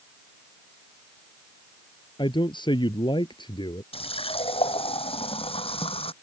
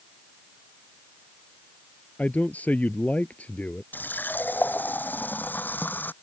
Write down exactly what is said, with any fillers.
I don't say you'd like to do it.